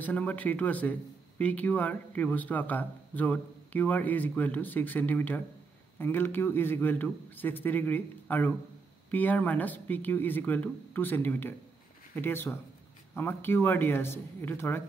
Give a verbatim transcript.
Question number three to ase P Q R tribusto aka jot Q R is equal to six centimeter, angle Q is equal to sixty degree aru P R minus P Q is equal to two centimeter. Etia soa amak Q R dia ase etu thora